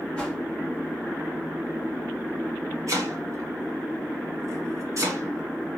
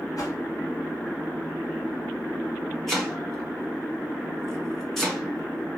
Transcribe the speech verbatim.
(no speech)